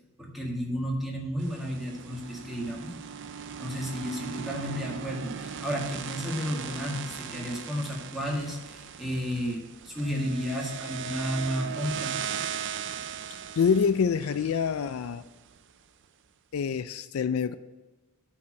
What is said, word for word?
porque el Dibu no tiene muy buena habilidad con los pies que digamos. Entonces sí, estoy totalmente de acuerdo. Ahora, ¿qué piensas de los donantes? ¿Te quedarías con los actuales? Eh, ¿Sugerirías alguna nueva compra? Yo diría que dejaría este, el medio